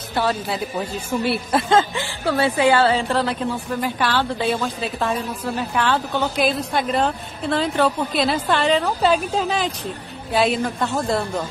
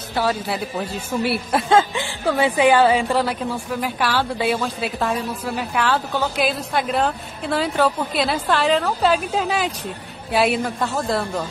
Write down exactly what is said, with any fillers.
stories, né, depois de sumir. Comecei a, entrando aqui no supermercado, daí eu mostrei que estava indo no supermercado, coloquei no Instagram e não entrou, porque nessa área não pega internet. E aí não tá rodando, ó.